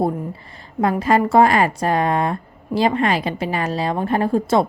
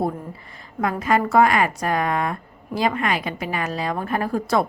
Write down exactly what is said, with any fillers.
ปุ่นบางท่านก็อาจจะเงียบหายกันไปนานแล้วบางท่านก็คือจบ